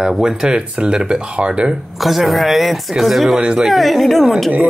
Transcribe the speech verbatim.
Uh, winter, it's a little bit harder. Because uh, right, because everyone is like, yeah, and you don't want to go